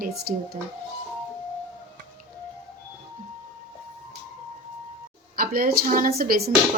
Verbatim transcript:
Tasty होतं. आपल्याला छान असं बेसन